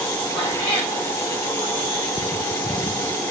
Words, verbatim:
(no speech)